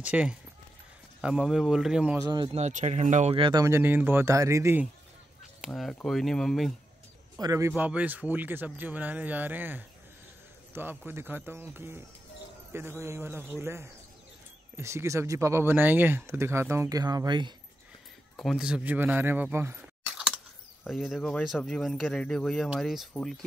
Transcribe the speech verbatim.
पीछे अब मम्मी बोल रही है मौसम इतना अच्छा ठंडा हो गया था, मुझे नींद बहुत आ रही थी। आ, कोई नहीं मम्मी। और अभी पापा इस फूल की सब्जी बनाने जा रहे हैं, तो आपको दिखाता हूँ कि ये देखो यही वाला फूल है, इसी की सब्जी पापा बनाएंगे। तो दिखाता हूँ कि हाँ भाई कौन सी सब्जी बना रहे हैं पापा। और ये देखो भाई सब्जी बन के रेडी हो गई है हमारी इस फूल की।